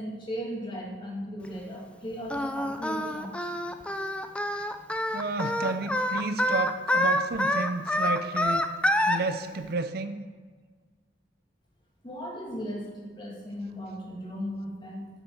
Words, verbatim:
And James Brand concluded a play of the Ah, ah, conclusion. ah, ah, ah, ah, Uh, can we please talk about something slightly less depressing? What is less depressing about a drone, my friend?